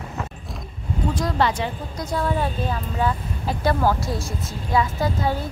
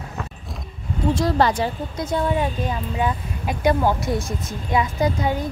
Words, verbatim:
পুজোর বাজার করতে যাওয়ার আগে আমরা একটা মঠে এসেছি। রাস্তার ধারে